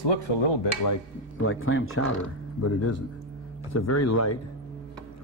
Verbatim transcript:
It looks a little bit like, like clam chowder, but it isn't. It's a very light,